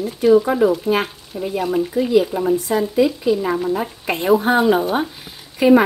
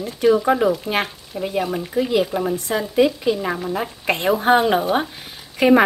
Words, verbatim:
nó chưa có được nha. Thì bây giờ mình cứ việc là mình sơn tiếp, khi nào mà nó kẹo hơn nữa, khi mà